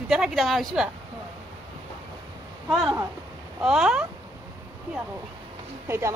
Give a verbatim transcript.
তেতিয়া থাকি ডাঙৰ হৈছো হয় নহয় অ কি আকৌ সেইটা